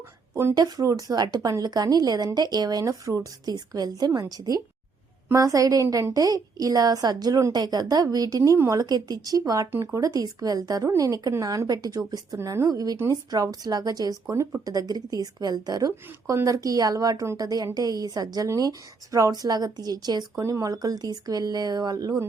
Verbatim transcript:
ఉంటే ఫ్రూట్స్ అట్టి పండ్లు కానీ లేదంటే ఏవైనా ఫ్రూట్స్ తీసుకువెళ్తే మంచిది. మా సైడ్ ఏంటంటే ఇలా సజ్జలు ఉంటాయి కదా, వీటిని మొలకెత్తించి వాటిని కూడా తీసుకువెళ్తారు. నేను ఇక్కడ నానబెట్టి చూపిస్తున్నాను. వీటిని స్ప్రౌట్స్ లాగా చేసుకొని పుట్ట దగ్గరికి తీసుకువెళ్తారు. కొందరికి ఈ అలవాటు ఉంటుంది, అంటే ఈ సజ్జల్ని స్ప్రౌట్స్ లాగా చేసుకొని మొలకలు తీసుకువెళ్ళే వాళ్ళు